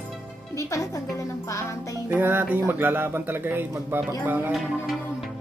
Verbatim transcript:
Hindi pa natanggalan ng paa. Antayin. Tingnan natin yung maglalaban talaga eh. Magbabakbakan.